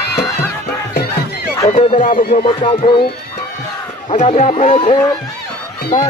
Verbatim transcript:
Oke, berapa cuma kampung? Ada berapa lagi?